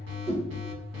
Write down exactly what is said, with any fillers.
(no speech)